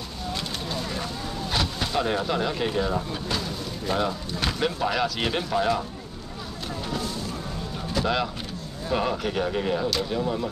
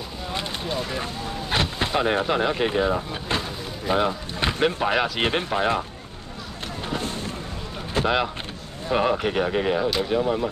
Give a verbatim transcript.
等下啊，等下啊，起起来啦！来啊，免摆啊，是免摆啊！来啊，好好，起起来，起起来，好，等下慢慢。